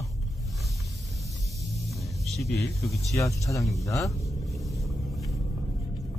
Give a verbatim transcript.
십일 여기 지하 주차장입니다.